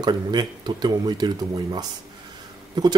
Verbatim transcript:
他にもねとっても向いてると思います。でこちら